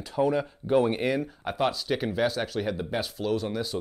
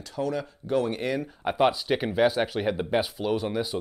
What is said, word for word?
Daytona going in. I thought Stick Invest actually had the best flows on this, so